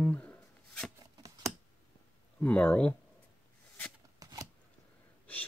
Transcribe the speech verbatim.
Marl,